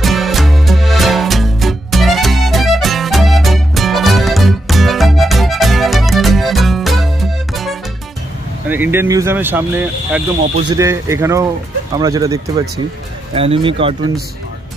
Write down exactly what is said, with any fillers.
Indian মিউজিয়ামের সামনে একদম অপোজিটে এখানেও আমরা যেটা দেখতে পাচ্ছি অ্যানিমি কার্টুনস